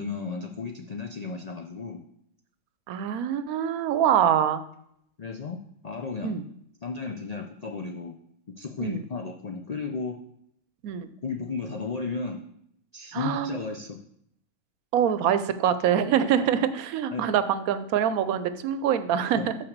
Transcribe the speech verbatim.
저는 완전 고깃집 된장찌개 맛이 나가지고 아, 와. 그래서 바로 그냥 음, 쌈장이랑 된장을 볶아버리고 육수 포인트 음, 하나 넣고 그냥 끓이고 음. 고기 볶은 거 다 넣어버리면 진짜 맛있어. 어, 맛있을 것 같아. 아니, 아, 나 방금 저녁 먹었는데 침 고인다.